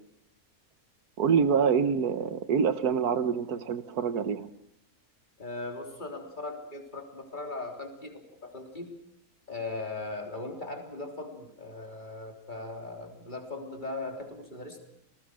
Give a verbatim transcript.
قول لي بقى ايه ال- ايه الافلام العربي اللي انت بتحب تتفرج عليها؟ أه بص انا بتفرج بتفرج بتفرج على افلام كتير بحب افلام كتير. أه لو انت عارف نجاة فضل، أه فنجاة فضل ده كاتب وسيناريست.